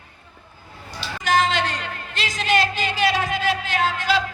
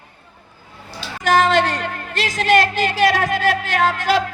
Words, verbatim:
इसलिए के रास्ते पे आप सब